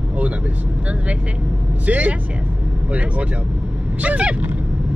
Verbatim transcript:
¿O una vez? Dos veces. ¿Sí? Gracias. Oye, gracias. Otro.